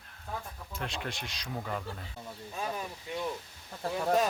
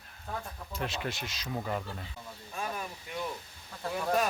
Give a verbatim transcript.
Peskeshi Shumogardone.